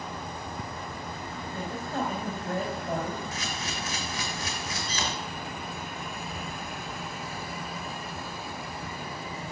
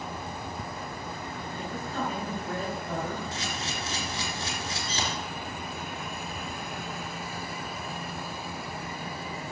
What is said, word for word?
just coming here first.